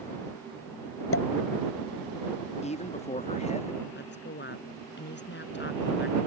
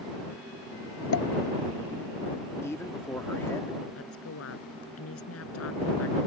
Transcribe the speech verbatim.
Even before her head. Let's go up. And he's now talking like